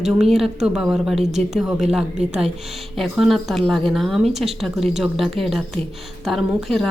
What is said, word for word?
জমিয়ে রাখতো বাবার বাড়ি যেতে হবে লাগবে, তাই এখন আর তার লাগে না। আমি চেষ্টা করি জগটাকে এড়াতে, তার মুখে